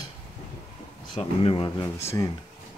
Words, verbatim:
Something new I've never seen.